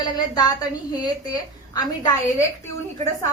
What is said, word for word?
लागले दात आणि हे ते आम्ही डायरेक्ट येऊन इकडे